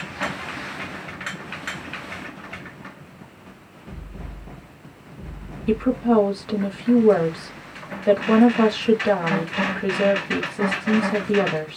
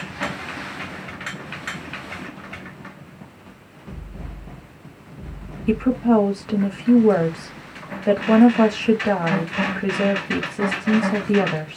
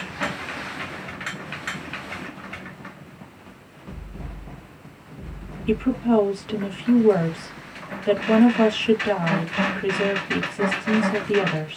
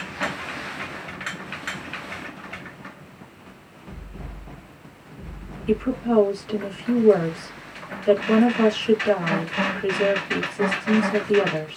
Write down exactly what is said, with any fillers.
He proposed in a few words that one of us should die and preserve the existence of the others.